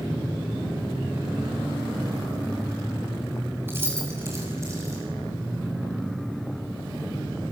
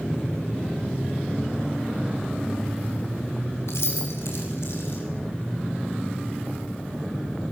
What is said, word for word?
(no speech)